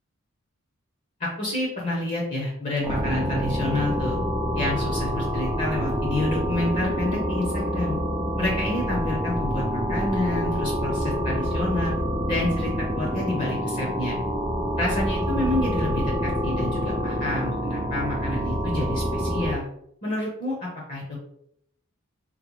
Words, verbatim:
Aku sih pernah lihat ya, brand makanan tradisional tuh, yang sukses bercerita lewat video dokumenter pendek di Instagram. Mereka ini tampilkan pembuat makanan, terus proses tradisional, dan cerita keluarga di balik resepnya. Rasanya itu memang jadi lebih dekat sih dan juga paham kenapa makanan itu jadi spesial. Menurutmu apakah